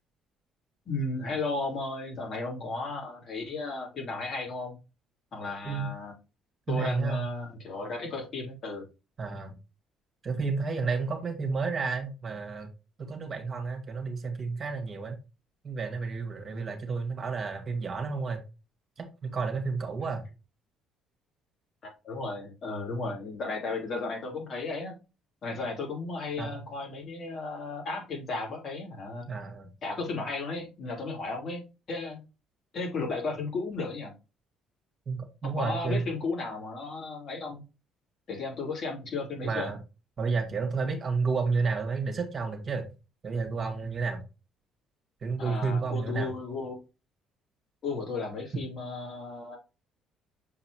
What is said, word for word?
Ừ, hello ông ơi, dạo này ông có thấy ờ, phim nào hay hay không? Hoặc phim là phim tôi hay đang không? ờ, kiểu đang thích coi phim ấy từ À, cái phim thấy gần đây cũng có mấy phim mới ra ấy, mà tôi có đứa bạn thân á kiểu nó đi xem phim khá là nhiều ấy, về nó review review lại cho tôi, nó bảo là phim dở lắm ông ơi, chắc đi coi lại cái phim cũ à. đúng rồi, ờ, đúng rồi. Dạo này tại vì dạo này tôi cũng thấy ấy, á. dạo này dạo này tôi cũng hay ờ, À, coi mấy cái ờ, app trên rạp á thấy hả, à, chả có phim nào hay luôn ấy, nên là tôi mới hỏi ông ấy. Thế thế lục lại coi phim cũ cũng được ấy nhỉ? phim cũ- Ông đúng rồi có biết phim phim cũ nào mà nó ấy không? Để xem tôi có xem chưa phim đấy chưa? mà mà bây giờ kiểu tôi phải biết ông gu ông như nào tôi mới đề xuất cho ông được chứ. Kiểu bây giờ gu ông như nào, kiểu gu phim À, của ông gu, như gu, nào? gu, gu của tôi là mấy phim ờ,